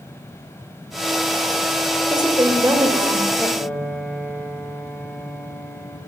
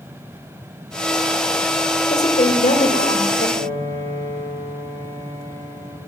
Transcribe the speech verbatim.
This has been very